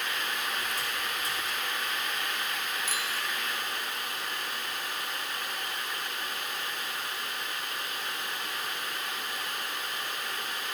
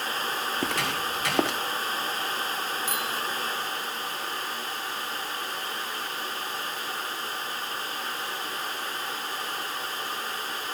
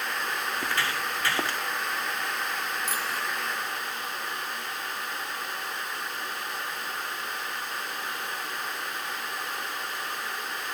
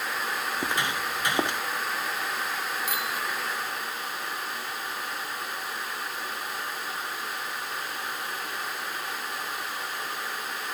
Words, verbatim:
(no speech)